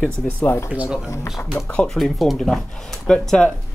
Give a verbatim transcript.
of this slide because I'm not culturally informed enough. But uh,